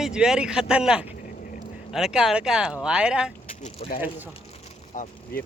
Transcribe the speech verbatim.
Is very ખતરનાક. હડકા હડકા વાયરા આ એક